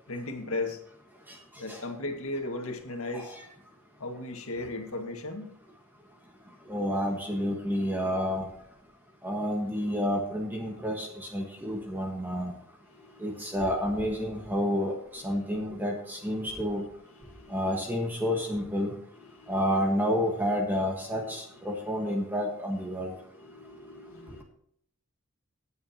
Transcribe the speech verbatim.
printing press that completely revolutionized how we share information. Oh, absolutely. Uh, uh, the uh, printing press is a huge one. Uh, it's uh, amazing how something that seems to uh, seem so simple uh, now had uh, such profound impact on the world.